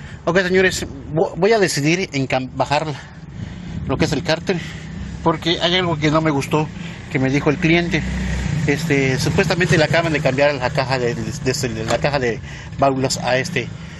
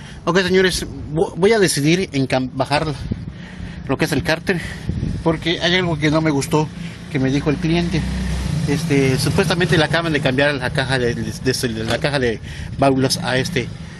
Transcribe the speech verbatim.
Ok, señores, voy a decidir en bajar lo que es el cárter, porque hay algo que no me gustó que me dijo el cliente. Este, supuestamente le acaban de cambiar la caja de, de, de la caja de válvulas a este